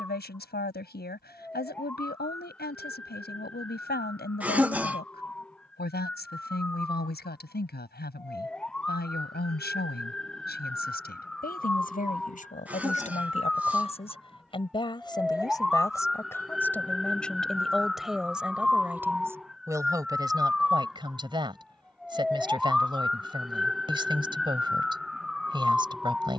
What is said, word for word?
observations farther here, as it would be only anticipating what will be found in the book. For that's the thing we've always got to think of, haven't we? By your own showing, she insisted. Bathing is very usual, at least among the upper classes, and baths and the use of baths are constantly mentioned in the old tales and other writings. We'll hope it has not quite come to that, said Mister van der Luyden firmly. These things to Beaufort, he asked abruptly.